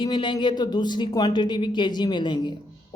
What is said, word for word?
में लेंगे तो दूसरी क्वांटिटी भी केजी में लेंगे।